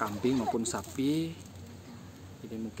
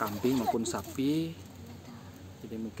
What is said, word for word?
kambing maupun sapi. Jadi mungkin